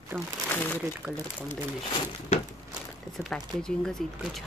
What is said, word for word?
एकदम favourite colour combination. त्याचं पॅकेजिंगच इतकं छान